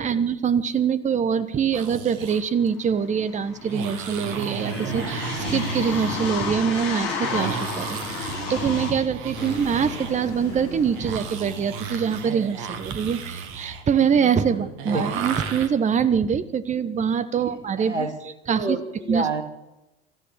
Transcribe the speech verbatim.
Annual function में कोई और भी अगर प्रिपरेशन नीचे हो रही है, डांस की रिहर्सल हो रही है या किसी स्किट की रिहर्सल हो रही है, मेरा मैथ्स का क्लास होता है, तो फिर मैं क्या करती थी, मैथ्स की क्लास बंक करके नीचे जाके बैठ जाती थी जहाँ पर रिहर्सल हो रही है। तो मैंने ऐसे मैं स्कूल से बाहर नहीं गई क्योंकि वहाँ तो हमारे ऐसे काफ़ी तो क्या स्ट्रिक्टनेस। है